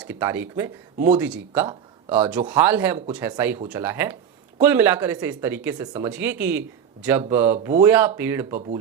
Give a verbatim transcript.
की तारीख में मोदी जी का जो हाल है वो कुछ ऐसा ही हो चला है। कुल मिलाकर इसे इस तरीके से समझिए कि जब बोया पेड़ बबूल